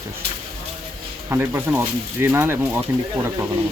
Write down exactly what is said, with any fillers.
Hundred percent original এবং authentic product পাবেন।